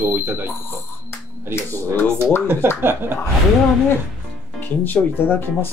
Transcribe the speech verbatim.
をいただいたと。ありがとうございます。すごいですね。あれはね、金賞いただきます